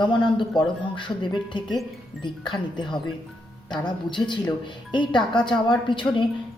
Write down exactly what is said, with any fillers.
রামানন্দ পরমহংসদেবের থেকে দীক্ষা নিতে হবে। তারা বুঝেছিল এই টাকা চাওয়ার পিছনে